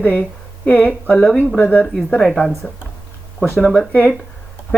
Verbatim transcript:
A, a loving brother is the right answer. Question number eight.